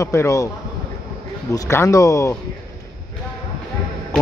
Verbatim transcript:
pero buscando